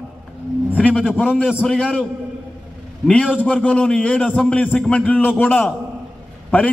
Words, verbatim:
శ్రీమతి పురంధేశ్వరి గారు నియోజకవర్గంలోని ఏడు అసెంబ్లీ సెగ్మెంట్లలో కూడా